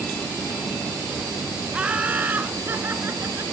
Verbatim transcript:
(no speech)